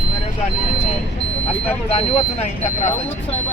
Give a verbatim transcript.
जाणीव असणारी जाणीवच नाही या त्रासाची.